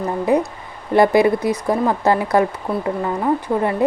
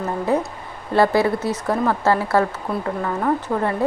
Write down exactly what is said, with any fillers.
అండి ఇలా పెరుగు తీసుకొని మొత్తాన్ని కలుపుకుంటున్నాను చూడండి.